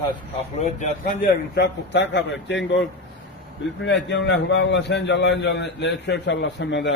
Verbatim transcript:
Aklığı yatkan diye insan kurtar kabul. Cenk ol. Bilmiyorum, Allah sence Allah'ın canı. Leyçör sallasın.